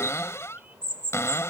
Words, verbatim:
(no speech)